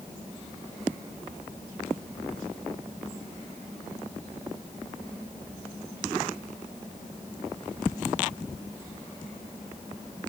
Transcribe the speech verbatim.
(no speech)